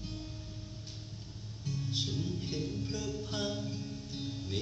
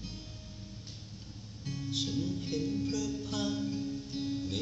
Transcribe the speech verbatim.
ฉันเห็นพระพักตร์